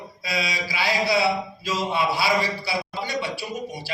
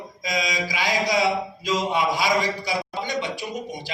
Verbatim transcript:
किराए का जो आभार व्यक्त करता हूं, अपने बच्चों को पहुंचा